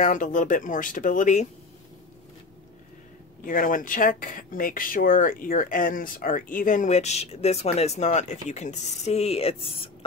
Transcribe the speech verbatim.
around a little bit more stability. You're going to want to check, make sure your ends are even, which this one is not. If you can see, it's